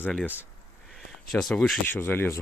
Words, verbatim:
залез. Сейчас выше еще залезу.